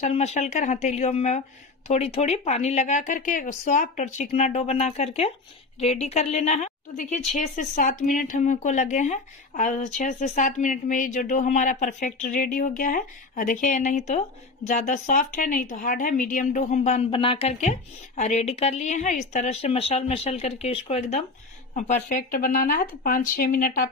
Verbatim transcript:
Muscle muscle कर हथेलियों में थोड़ी थोड़ी पानी लगा करके सॉफ्ट और चिकना डो बना करके रेडी कर लेना है। तो देखिए छह से सात मिनट हमको लगे हैं और छह से सात मिनट में जो डो हमारा परफेक्ट रेडी हो गया है। और देखिए नहीं तो ज्यादा सॉफ्ट है नहीं तो हार्ड है, मीडियम डो हम बना करके रेडी कर लिए हैं। इस तरह से मसल मसल करके इसको एकदम परफेक्ट बनाना है। तो पाँच छह मिनट आप